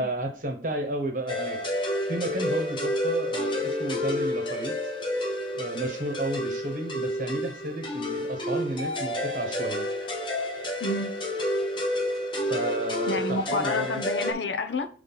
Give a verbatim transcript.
هتستمتعي قوي بقى هناك. في مكان برضه تحفه اسمه فالي لافايت، مشهور قوي بالشوبينج، بس اعملي حسابك ان الاسعار هناك مرتفعه شويه. امم ف... يعني مقارنة فحاولي بهنا هي أغلى؟